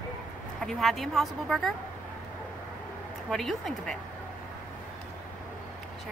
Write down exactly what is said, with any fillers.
Have you had the Impossible Burger? What do you think of it?